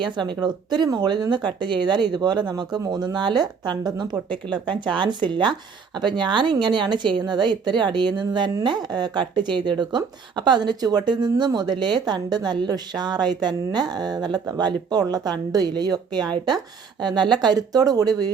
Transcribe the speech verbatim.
ചെയ്യാൻ ശ്രമിക്കണം. ഒത്തിരി മുകളിൽ നിന്ന് കട്ട് ചെയ്താൽ ഇതുപോലെ നമുക്ക് മൂന്ന് നാല് തണ്ടൊന്നും പൊട്ടിക്കിളർക്കാൻ ചാൻസ് ഇല്ല. അപ്പം ഞാൻ ഇങ്ങനെയാണ് ചെയ്യുന്നത്. ഇത്തിരി അടിയിൽ നിന്ന് തന്നെ കട്ട് ചെയ്തെടുക്കും. അപ്പോൾ അതിൻ്റെ ചുവട്ടിൽ നിന്ന് മുതലേ തണ്ട് നല്ല ഉഷാറായി തന്നെ നല്ല വലിപ്പമുള്ള തണ്ടും ഇലയും ഒക്കെ ആയിട്ട് നല്ല കരുത്തോടു കൂടി